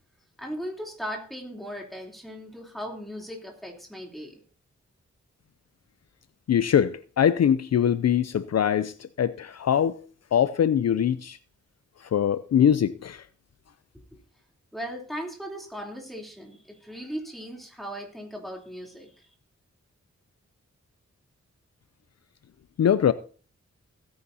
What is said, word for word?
I'm going to start paying more attention to how music affects my day. You should. I think you will be surprised at how often you reach for music. Well, thanks for this conversation. It really changed how I think about music. No problem.